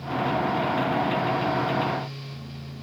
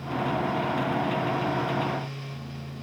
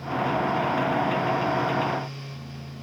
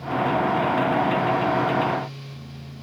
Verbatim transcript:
(no speech)